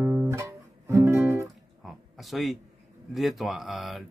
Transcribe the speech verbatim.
好、哦，所以这段呃。